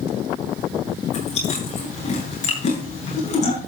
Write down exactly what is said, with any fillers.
(no speech)